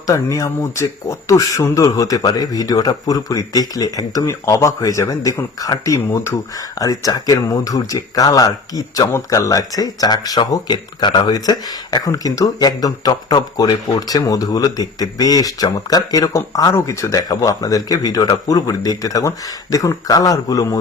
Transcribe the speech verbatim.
তার নিয়ামত যে কত সুন্দর হতে পারে ভিডিওটা পুরোপুরি দেখলে একদমই অবাক হয়ে যাবেন। দেখুন খাঁটি মধু আর এই চাকের মধুর যে কালার কি চমৎকার লাগছে, চাক সহ কাটা হয়েছে। এখন কিন্তু একদম টপ টপ করে পড়ছে মধুগুলো, দেখতে বেশ চমৎকার। এরকম আরো কিছু দেখাবো আপনাদেরকে, ভিডিওটা পুরোপুরি দেখতে থাকুন। দেখুন কালার গুলো